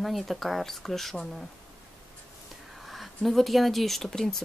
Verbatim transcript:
Она не такая расклешенная. Ну и вот я надеюсь, что принцип